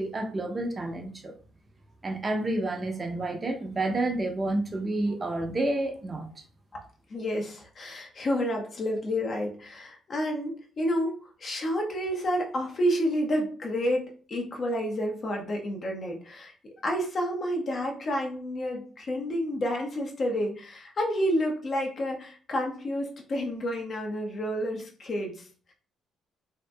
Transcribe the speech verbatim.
a global talent show, and everyone is invited whether they want to be or they not. Yes, you're absolutely right. And you know, short reels are officially the great equalizer for the internet. I saw my dad trying a trending dance yesterday, and he looked like a confused penguin on a roller skates.